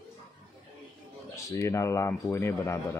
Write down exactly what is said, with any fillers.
Sinar lampu ini benar-benar